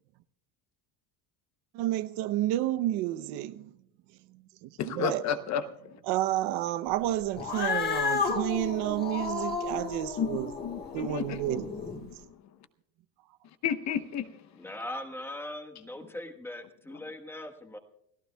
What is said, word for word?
to make some new music, but um, I wasn't planning on playing no music. I just was doing it. Nah, nah, no take backs. Too late now, Shemaya.